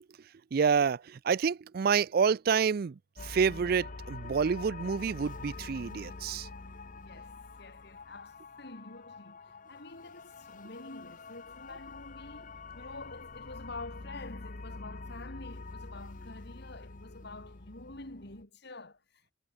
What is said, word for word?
Yeah, I think my all time favorite Bollywood movie would be Three Idiots. Yes, yes, yes, absolutely. I mean, there is so many lessons in that movie. You know, it's it was about friends, it was about family, it was about career, it was about human nature.